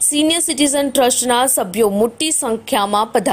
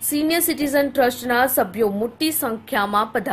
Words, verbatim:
Senior citizen ટ્રસ્ટના સભ્યો મોટી સંખ્યામાં પધાર્યા.